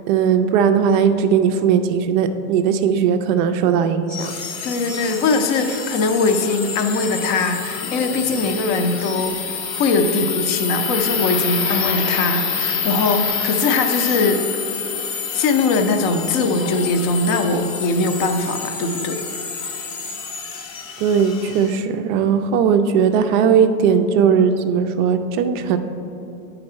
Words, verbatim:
嗯，不然的话他一直给你负面情绪，那你的情绪也可能受到影响。对对对，或者是可能我已经安慰了他，因为毕竟每个人都会有低谷期嘛，或者是我已经安慰了他，然后可是他就是陷入了那种自我纠结中，那我也没有办法嘛，对不对？对，确实。然后我觉得还有一点就是怎么说，真诚。